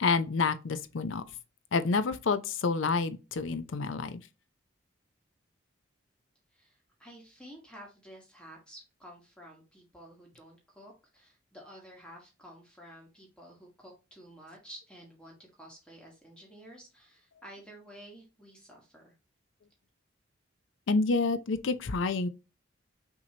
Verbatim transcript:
and knock the spoon off. I've never felt so lied to into my life. I think half these hacks come from people who don't cook. The other half come from people who cook too much and want to cosplay as engineers. Either way, we suffer. And yet we keep trying